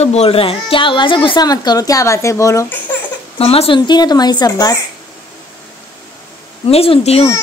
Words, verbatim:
तो बोल रहा है। क्या हुआ? से गुस्सा मत करो, क्या बात है बोलो। मम्मा सुनती है तुम्हारी सब बात? नहीं सुनती हूँ।